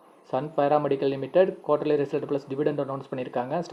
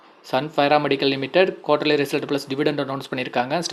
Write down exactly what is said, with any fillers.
Sun Faira medical limited quarterly result plus dividend announce பண்ணியிருக்காங்க.